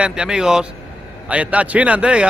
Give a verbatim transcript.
Amigos, ahí está China Andega.